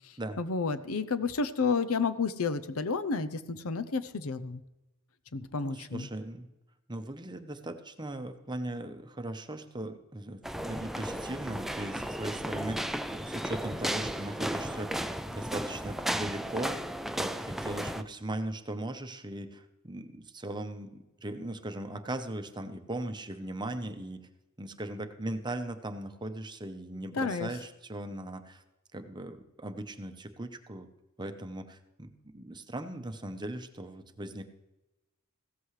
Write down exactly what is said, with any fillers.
Да. Вот. И как бы всё, что я могу сделать удаленно и дистанционно, это я всё делаю, чем-то помочь им. Слушай, ну, выглядит достаточно в плане хорошо, что з в плане позитивно. То есть с твоей стороны, с учетом того, что находишься достаточно далеко, ты делаешь максимально, что можешь, и, м, в целом, при ну, скажем, оказываешь там и помощь, и внимание, и, ну, скажем так, ментально там находишься и не Стараюсь. бросаешь всё на, как бы, обычную текучку. Поэтому, м, странно на самом деле, что вот возник